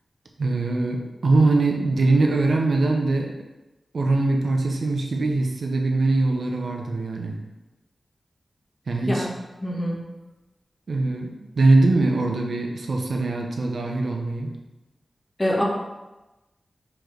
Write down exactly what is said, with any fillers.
Ee, ama hani dilini öğrenmeden de oranın bir parçasıymış gibi hissedebilmenin yolları vardır yani. Yani hiç Ya, hı hı. e, denedin mi orada bir sosyal hayata dahil olmayı? E,